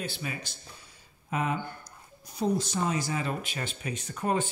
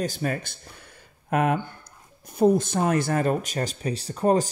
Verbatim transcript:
This mix, uh, full size adult chess piece. The quality